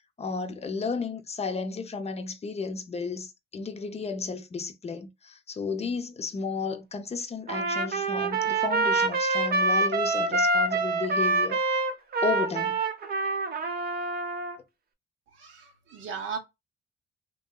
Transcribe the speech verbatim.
or learning silently from an experience builds integrity and self discipline. So, these small, consistent actions form the foundation of strong values and responsible behavior over time. Yeah,